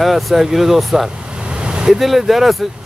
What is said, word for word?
Evet sevgili dostlar, İdili Deresi